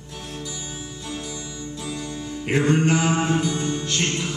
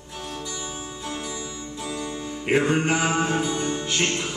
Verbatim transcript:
Every night she